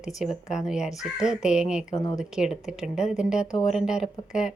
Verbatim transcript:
ഒട്ടിച്ച് വെക്കാമെന്ന് വിചാരിച്ചിട്ട് തേങ്ങയൊക്കെ ഒന്ന് ഒതുക്കി എടുത്തിട്ടുണ്ട്. ഇതിൻ്റെ തോരൻ്റെ അരപ്പൊക്കെ